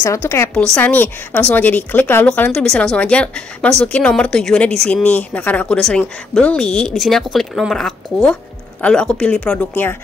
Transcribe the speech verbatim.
Misalnya tuh kayak pulsa nih, langsung aja diklik, lalu kalian tuh bisa langsung aja masukin nomor tujuannya di sini. Nah, karena aku udah sering beli, di sini aku klik nomor aku, lalu aku pilih produknya.